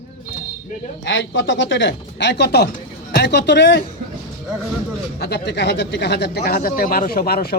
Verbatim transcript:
এই কত কত রে এই কত এই কত রে হাজার টাকা হাজার টাকা হাজার টাকা হাজার টাকা বারোশো বারোশো